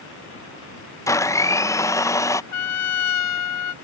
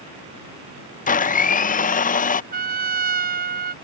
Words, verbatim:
(no speech)